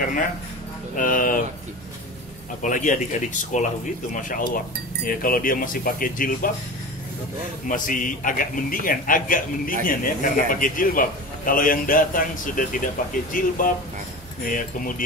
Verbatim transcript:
Karena uh, apalagi adik-adik sekolah gitu, masya Allah. Ya kalau dia masih pakai jilbab, masih agak mendingan, agak mendingan agak ya mendingan. Karena pakai jilbab. Kalau yang datang sudah tidak pakai jilbab, ya kemudian